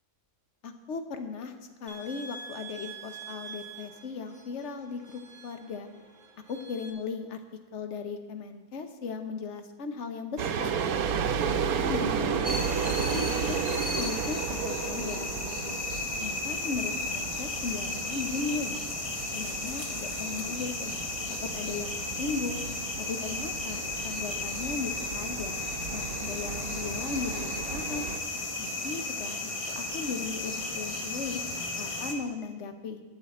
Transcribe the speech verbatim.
Aku pernah sekali waktu ada info soal depresi yang viral di grup keluarga. Aku kirim link artikel dari Kemenkes yang menjelaskan hal yang betul. Tapi beberapa temanku itu agak kaget. Ternyata menurut Kemenkes penjelasannya begini loh. Sebenarnya agak menggigil sih. Takut ada yang tersinggung. Tapi ternyata tanggapannya gitu saja. Nah, ada yang bilang bikin paham. Tapi setelah itu aku jadi lebih curious kapan mau menanggapi.